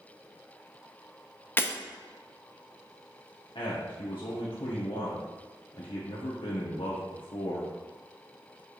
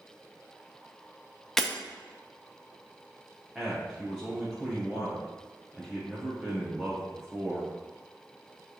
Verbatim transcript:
And he was only twenty-one, and he had never been in love before.